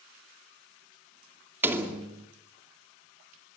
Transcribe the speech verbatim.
(no speech)